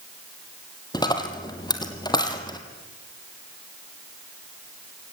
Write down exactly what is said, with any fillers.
(no speech)